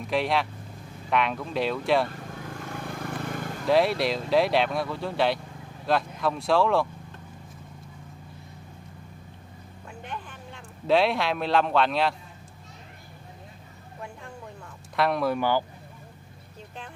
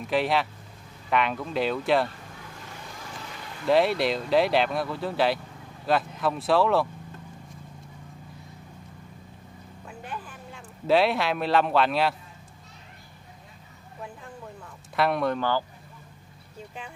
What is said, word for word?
Cây ha, tàn cũng đều hết trơn, đế đều, đế đẹp nha cô chú anh chị. Rồi thông số luôn. Hoành đế hai mươi lăm. Đế hai mươi lăm hoành nha. Hoành thân mười một. Thân mười một. Chiều cao